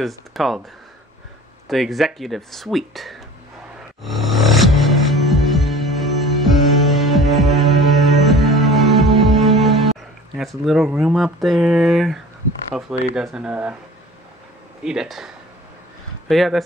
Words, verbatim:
is called the Executive Suite. There's a little room up there. Hopefully it doesn't uh, eat it. But yeah, that's